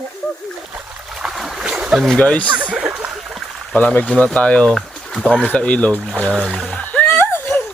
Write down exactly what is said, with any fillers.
Yan guys, palamig muna tayo. Dito kami sa ilog. Yan.